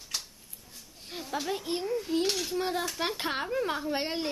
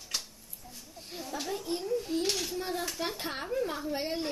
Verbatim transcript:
Aber irgendwie müssen wir das dann Kabel machen, weil er